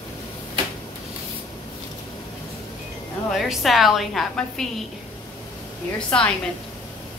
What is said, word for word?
Oh, there's Sally at my feet. Here's Simon.